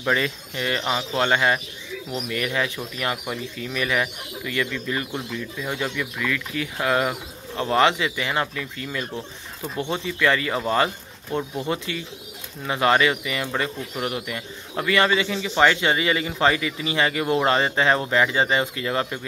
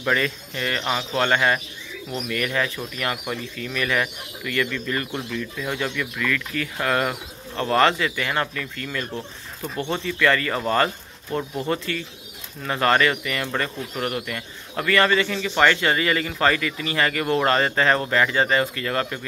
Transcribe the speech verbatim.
बड़े आँख वाला है वो मेल है, छोटी आँख वाली फीमेल है। तो ये भी बिल्कुल ब्रीड पे है। जब ये ब्रीड की आवाज़ देते हैं ना अपनी फ़ीमेल को, तो बहुत ही प्यारी आवाज़ और बहुत ही नज़ारे होते हैं, बड़े खूबसूरत होते हैं। अभी यहाँ पे देखें इनकी फ़ाइट चल रही है, लेकिन फ़ाइट इतनी है कि वो उड़ा देता है, वो बैठ जाता है उसकी जगह पे।